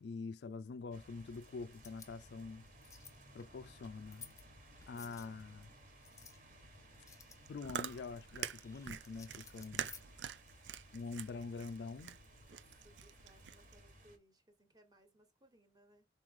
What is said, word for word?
E isso elas não gostam muito do corpo que a natação proporciona. Ah, pro homem já eu acho que já fica bonito, né? Se for um, um ombrão grandão. Isso diz mais uma característica assim, que é mais masculina, né?